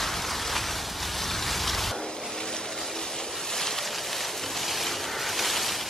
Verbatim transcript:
(no speech)